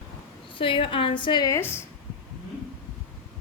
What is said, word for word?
So your answer is